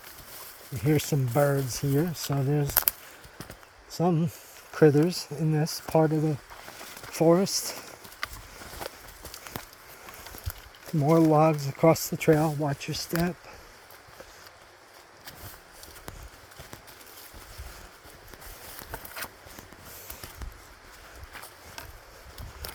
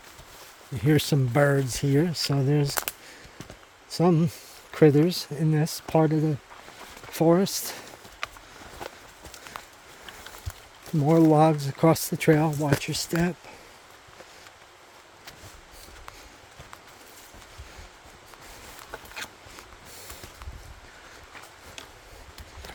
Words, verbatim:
Here's some birds here. So there's some critters in this part of the forest. More logs across the trail. Watch your step.